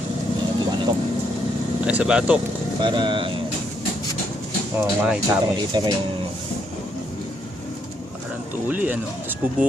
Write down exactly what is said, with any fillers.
Batok. Ay, sa batok. Para ano. Oh, makita mo dito may parang tuli ano. Tapos bubu